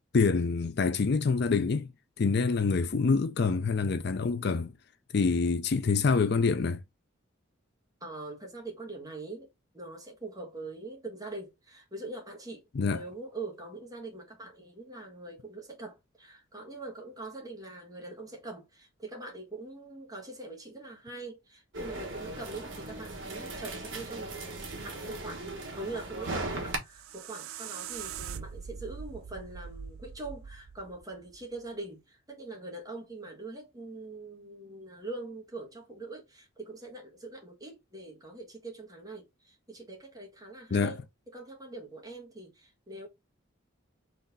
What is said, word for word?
tiền tài chính ở trong gia đình ấy thì nên là người phụ nữ cầm hay là người đàn ông cầm, thì chị thấy sao về quan điểm này? Ờ, thật ra thì quan điểm này ý, nó sẽ phù hợp với từng gia đình. Ví dụ như là bạn chị, Dạ. nếu ở có những gia đình mà các bạn ý là người phụ nữ sẽ cầm, có nhưng mà cũng có gia đình là người đàn ông sẽ cầm, thì các bạn ấy cũng có chia sẻ với chị rất là hay. Khi mà người phụ nữ cầm ý, thì các bạn thấy chồng sẽ đưa cho một hạn một khoản, hầu như là phụ nữ cầm một khoản, sau đó thì bạn ấy sẽ giữ một phần làm quỹ chung, còn một phần thì chia theo gia đình. Tất nhiên là người đàn ông khi mà đưa hết ừm, lương thưởng cho phụ nữ ấy, thì cũng sẽ nhận, giữ lại một ít để có thể chi tiêu trong tháng này. Thì chị thấy cách đấy khá là Dạ. hay. Thì còn theo quan điểm của em thì nếu